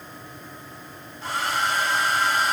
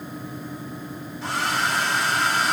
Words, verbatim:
(no speech)